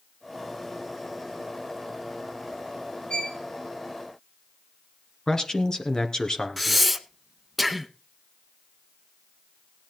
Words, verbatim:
Questions and exercises.